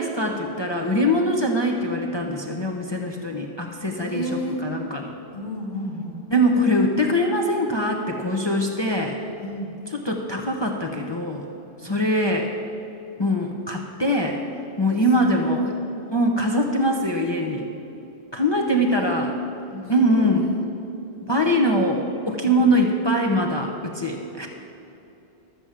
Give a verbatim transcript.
ですかって言ったら売り物じゃないって言われたんですよね、お店の人に。アクセサリーショップかなんかの。でもこれ売ってくれませんかって交渉して、ちょっと高かったけどそれもう買って、もう今でももう飾ってますよ、家に。考えてみたら、うんうんバリの置物いっぱいまだうち